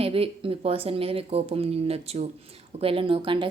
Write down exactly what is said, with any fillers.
Maybe మీ person మీద మీ కోపం నిండొచ్చు. ఒకవేళ నో కాంటాక్ట్